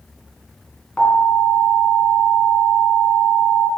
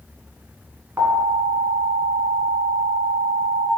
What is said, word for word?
(no speech)